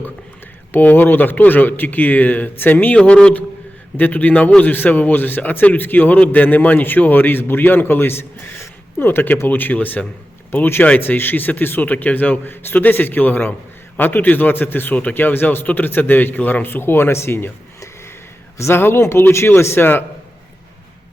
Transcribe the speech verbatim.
По огородах теж, тільки це мій огород, де туди навозив, все вивозився. А це людський огород, де нема нічого, ріс бур'ян колись. Ну, таке вийшло. Получається, із шістдесят соток я взяв сто десять кілограм, а тут із двадцять соток я взяв сто тридцять дев'ять кілограм сухого насіння. Загалом вийшло